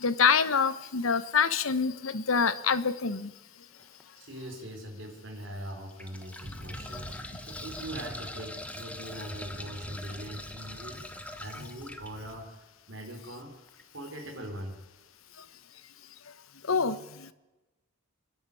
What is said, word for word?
The dialogue, the fashion, the everything. Seriously, it's a different era of filmmaking for sure. If you had to pick, would you rather watch a brilliant movie, action movie, or a mediocre, forgettable one? Oh,